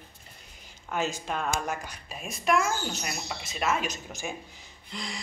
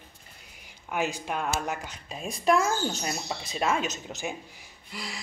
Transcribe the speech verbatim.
Ahí está la cajita esta, no sabemos para qué será, yo sí que lo sé.